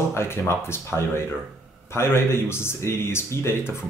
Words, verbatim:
I came up with PyRadar. PyRadar uses A D S B data from